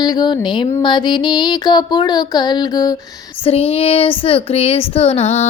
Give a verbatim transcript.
కల్గు నెమ్మది నీకప్పుడు కల్గు శ్రీ యేసు క్రీస్తు నా